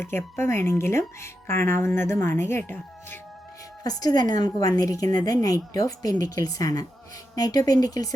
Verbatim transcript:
നിങ്ങൾക്ക് എപ്പോൾ വേണമെങ്കിലും കാണാവുന്നതുമാണ് കേട്ടോ. ഫസ്റ്റ് തന്നെ നമുക്ക് വന്നിരിക്കുന്നത് നൈറ്റ് ഓഫ് പെൻറ്റിക്കിൾസ് ആണ്. Knight of pentacles